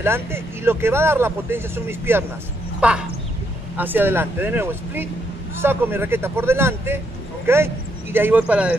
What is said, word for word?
adelante y lo que va a dar la potencia son mis piernas. ¡Pah! Hacia adelante. De nuevo, split, saco mi raqueta por delante, ¿ok? Y de ahí voy para adelante.